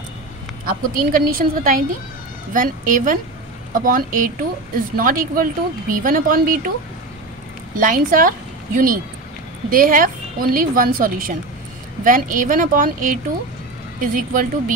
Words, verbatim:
आपको तीन कंडीशंस बताई थी, when A one upon A two is not equal to be one upon B to, lines are unique, they have only one solution. When A one upon A to is equal to B